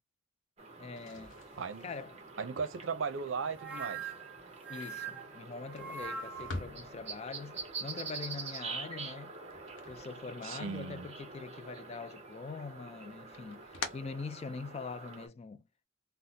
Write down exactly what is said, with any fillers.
É, Aí, no- cara, aí no caso você trabalhou lá e tudo mais. isso. Em Roma eu trabalhei, passei por alguns trabalhos. Não trabalhei na minha área, né? Que eu sou formado, até Sim. porque teria que validar o diploma, enfim. E no início eu nem falava mesmo